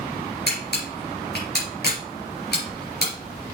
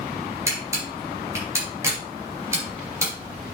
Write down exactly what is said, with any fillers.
(no speech)